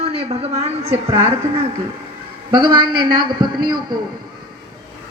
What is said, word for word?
ने भगवान से प्रार्थना की, भगवान ने नाग पत्नियों को